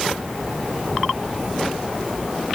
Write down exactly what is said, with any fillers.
(no speech)